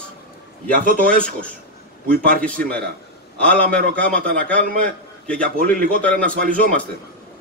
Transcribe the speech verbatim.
Για αυτό το έσχος που υπάρχει σήμερα, άλλα μεροκάματα να κάνουμε και για πολύ λιγότερα να ασφαλιζόμαστε.